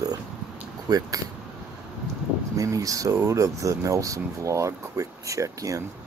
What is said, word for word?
A quick mini-sode of the Nelson Vlog quick check-in.